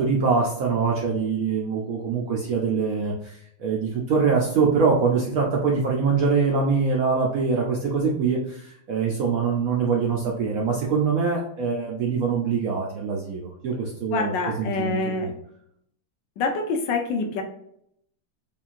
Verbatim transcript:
di pasta, no, cioè di o co comunque sia delle ehm, di tutto il resto, però quando si tratta poi di fargli mangiare la mela, la pera, queste cose qui, ehm, insomma non non ne vogliono sapere. Ma secondo me, ehm, venivano obbligati all'asilo. Io questo questo Guarda, sentimento qui. ehm, dato che sai che gli pia